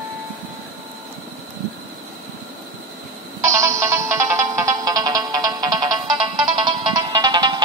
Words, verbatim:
(no speech)